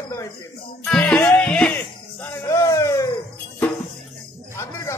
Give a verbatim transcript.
అందరికి